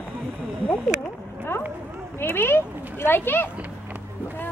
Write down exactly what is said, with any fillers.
Oh, maybe? You like it?